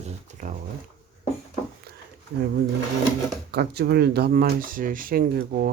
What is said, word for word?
그러더라고요. 여러분, 깍지벌레도 한 마리씩 생기고